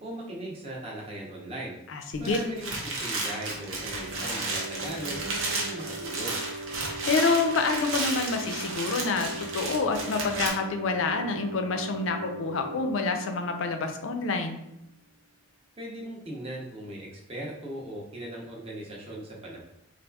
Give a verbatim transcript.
o makinig sa talakayan online. Ah, sige. Maraming guide o pero paano ko naman masisiguro na totoo at mapagkakatiwalaan ang impormasyong nakukuha ko mula sa mga palabas online? Pwede mong tingnan kung may eksperto o kilalang organisasyon sa palabas